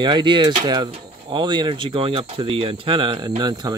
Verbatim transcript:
The idea is to have all the energy going up to the antenna and none coming